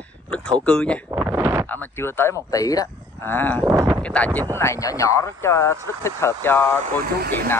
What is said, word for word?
đất thổ cư nha, à, mà chưa tới một tỷ đó. À, cái tài chính này nhỏ nhỏ rất cho rất thích hợp cho cô chú chị nào